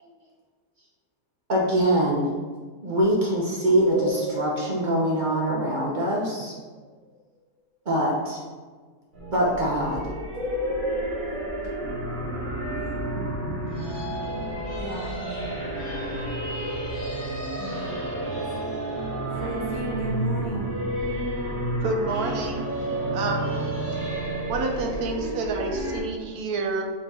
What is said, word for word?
again, we can see the destruction going on around us, but, but God. Good morning. Um, one of the things that I see here